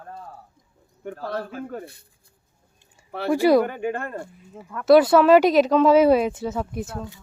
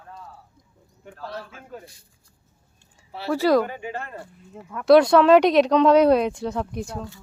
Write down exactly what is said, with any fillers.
তোর পাঁচ দিন করে পাঁচ দিন করে ডেট হয় না তোর সময় ঠিক এরকম ভাবেই হয়েছিল সবকিছু।